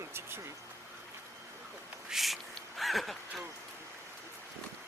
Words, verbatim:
찍히니?